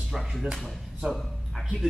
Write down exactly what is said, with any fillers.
structure this way. So I keep the